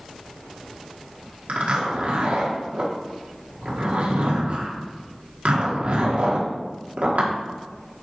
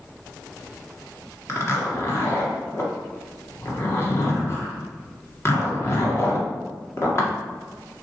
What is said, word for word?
(no speech)